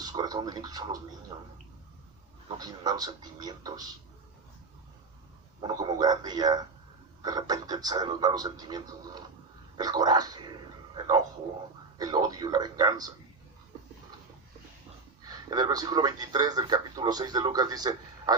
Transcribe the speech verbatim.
Sus corazones limpios son los niños. No tienen malos sentimientos. Uno como grande ya de repente sale los malos sentimientos, ¿no? El coraje, el enojo, el odio, la venganza. En el versículo veintitrés del capítulo seis de Lucas dice: